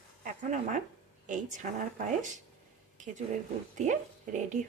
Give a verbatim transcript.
এখন আমার এই ছানার পায়েস খেজুরের গুড় দিয়ে রেডি।